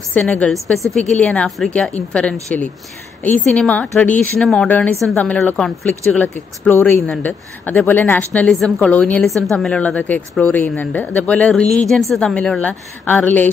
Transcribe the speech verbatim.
Senegal, specifically in Africa inferentially. This cinema, tradition and modernism തമ്മിലുള്ള കോൺഫ്ലിക്റ്റുകളൊക്കെ explore ചെയ്യുന്നുണ്ട്. അതേപോലെ nationalism, colonialism തമ്മിലുള്ളതൊക്കെ explore ചെയ്യുന്നുണ്ട്. അതേപോലെ റിലീജിയൻസ് തമ്മിലുള്ള ആ റിലേഷൻ